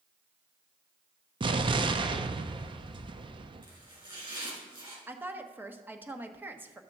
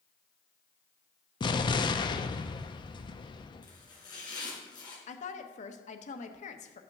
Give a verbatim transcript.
I thought at first I'd tell my parents first.